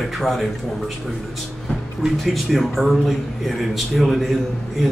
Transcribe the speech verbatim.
I try to inform our students. We teach them early and instill it in, in